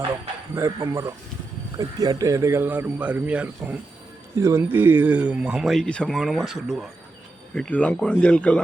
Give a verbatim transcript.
மரம், வேப்ப மரம், கத்தியாட்ட இலைகள்லாம் ரொம்ப அருமையாக இருக்கும். இது வந்து மகமாய்க்கு சமானமாக சொல்லுவாள். வீட்டிலலாம் குழந்தைகளுக்கெல்லாம்